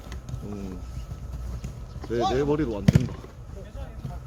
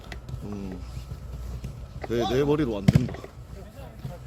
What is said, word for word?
음. 내, 내 머리로 안 된다.